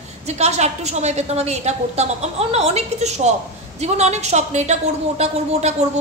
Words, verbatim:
যে কাশ একটু সময় পেতাম আমি এটা করতাম, অন্য অনেক কিছু শখ জীবনে, অনেক স্বপ্ন, এটা করবো ওটা করবো ওটা করবো